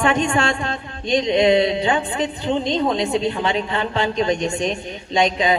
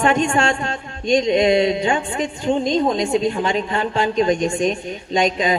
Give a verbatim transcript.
साथ ही साथ ये ड्रग्स के थ्रू नहीं होने से भी हमारे खान पान की वजह से लाइक